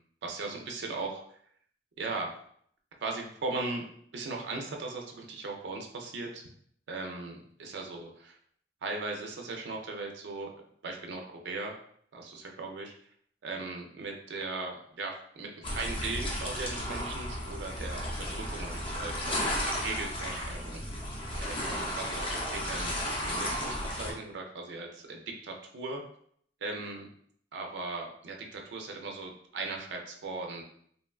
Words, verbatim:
Was ja so 'n bisschen auch, ja, quasi bevor man bisschen auch Angst hat, dass das zukünftig auch bei uns passiert, ähm, ist ja so teilweise ist das ja schon auf der Welt so, Beispiel Nordkorea, da hast du's ja, glaube ich, ähm, mit der ja, mit dem freien Willen quasi eines Menschen oder der Unterdrückung und halt Regelvorschreibung. Ähm, kann man quasi auch konkret als Kommunismus bezeichnen oder quasi als, äh, Diktatur. Ähm, aber ja, Diktatur ist halt immer so, einer schreibt's vor und